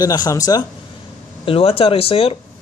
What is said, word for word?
لنا خمسة. الوتر يصير